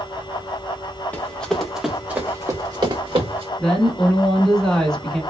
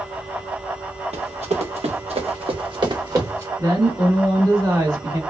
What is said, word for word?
Then Onuwanda's eyes began